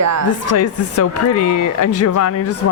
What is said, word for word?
Yeah. This place is so pretty, and Giovanni just wants